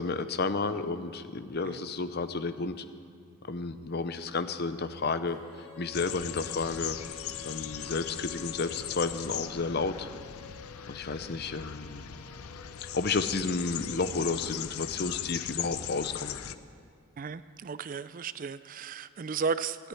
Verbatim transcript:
zweimal und ja, das ist so gerade so der Grund, ähm, warum ich das Ganze hinterfrage, mich selber hinterfrage. Ähm, Selbstkritik und Selbstzweifel sind auch sehr laut. Und ich weiß nicht, ähm, ob ich aus diesem Loch oder aus diesem Motivationstief überhaupt rauskomme. Mhm, okay, verstehe. Wenn du sagst,